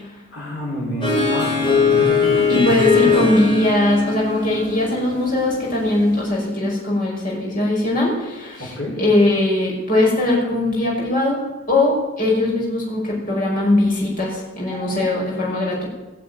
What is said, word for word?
Ah, muy bien. Ah, Y puedes ir con guías, o sea, como que hay guías en los museos que también, o sea, si quieres como el servicio adicional, ok. eh, puedes tener como un guía privado o ellos mismos como que programan visitas en el museo de forma gratuita.